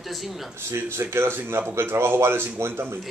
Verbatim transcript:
Asigna. Sí, se queda asignado porque el trabajo vale cincuenta mil.